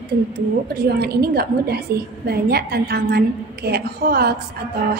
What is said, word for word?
Tentu perjuangan ini nggak mudah sih, banyak tantangan kayak hoax atau